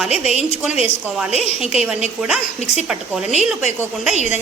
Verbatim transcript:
వేయించుకొని వేసుకోవాలి. ఇంకా ఇవన్నీ కూడా మిక్సీ పట్టుకోవాలి. నీళ్లు పోయకోకుండా ఈ విధంగా